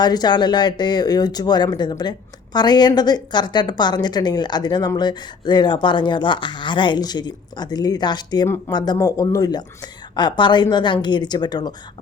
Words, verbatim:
ആ ഒരു ചാനലുമായിട്ട് യോജിച്ച് പോരാൻ പറ്റുന്നത്. പിന്നെ പറയേണ്ടത് കറക്റ്റായിട്ട് പറഞ്ഞിട്ടുണ്ടെങ്കിൽ അതിനെ നമ്മൾ പറഞ്ഞത് ആരായാലും ശരി, അതിൽ രാഷ്ട്രീയം മതമോ ഒന്നുമില്ല, പറയുന്നത് അംഗീകരിച്ചേ പറ്റുള്ളൂ.